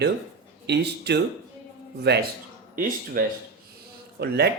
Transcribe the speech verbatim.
east west east west और late